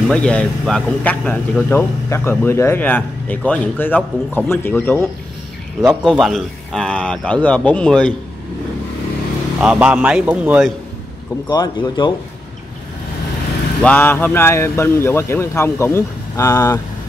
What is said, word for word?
Mới về và cũng cắt nè anh chị cô chú, cắt rồi bươi đế ra thì có những cái gốc cũng khủng anh chị cô chú. Gốc có vành à, cỡ bốn mươi à, ba mấy bốn mươi cũng có anh chị cô chú. Và hôm nay bên Vụ Bảo Kiểm Liên Thông cũng à,